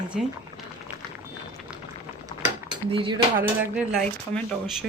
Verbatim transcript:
ভিডিওটা ভালো লাগলে লাইক কমেন্ট অবশ্যই